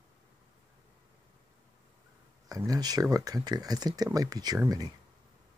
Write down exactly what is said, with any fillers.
I'm not sure what country. I think that might be Germany.